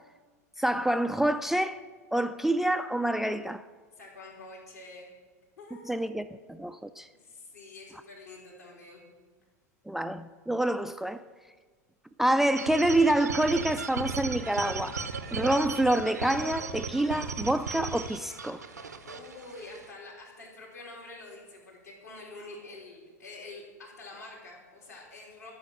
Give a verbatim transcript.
Zacuanjoche, orquídea o margarita. Zacuanjoche. No sé ni qué es zacuanjoche. Sí, es súper lindo también. Vale, luego lo busco, ¿eh? A ver, ¿qué bebida alcohólica es famosa en Nicaragua? ¿Ron, flor de caña, tequila, vodka o pisco? Uy, hasta, la, hasta el propio nombre lo dice, porque es como el, uni, el, el, el hasta la marca, o sea, es ron